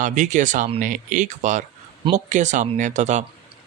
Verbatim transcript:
नाभि के सामने एक बार मुख के सामने तथा